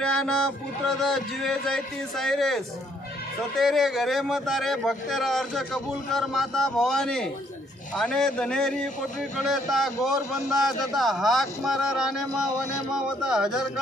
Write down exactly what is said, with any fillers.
पुत्र जीवे जाती साइरेस सतेरे घरे मतारे भक्तेरा अर्ज कबूल कर माता भवानी आने धनेरी कोटरी कड़े ता गोर बंदा जता हाक मारा राने मा वने मा वता हजार